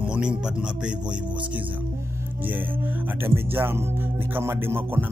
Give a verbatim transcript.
morning but napei hivyo hivyo, sikiza. Yeah, atemejam ni kama dema kona